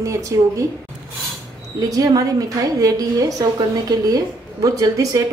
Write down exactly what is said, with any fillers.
इतनी अच्छी होगी। लीजिए हमारी मिठाई रेडी है सर्व करने के लिए, बहुत जल्दी सेट